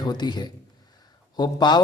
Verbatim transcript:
होती है वो पावर